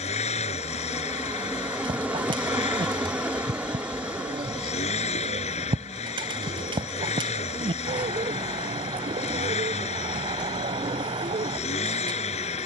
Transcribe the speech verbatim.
(no speech)